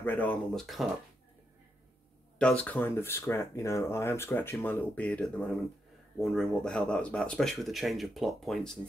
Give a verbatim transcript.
Red Almond was cut does kind of scratch, you know, I am scratching my little beard at the moment, wondering what the hell that was about, especially with the change of plot points and